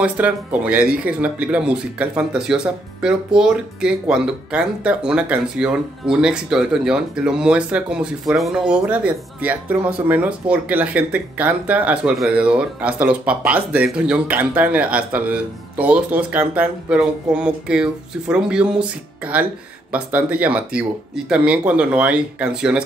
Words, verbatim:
Muestran, como ya dije, es una película musical fantasiosa, pero porque cuando canta una canción, un éxito de Elton John, te lo muestra como si fuera una obra de teatro más o menos, porque la gente canta a su alrededor, hasta los papás de Elton John cantan, hasta el, todos, todos cantan, pero como que si fuera un video musical bastante llamativo. Y también cuando no hay canciones